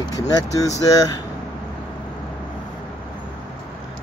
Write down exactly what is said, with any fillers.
Connectors there.